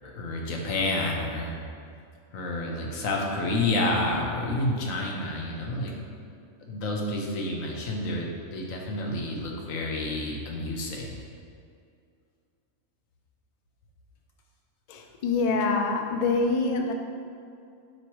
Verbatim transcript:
or Japan, or like South Korea, or even China. You know, like those places that you mentioned, they they definitely look very amusing. Yeah, they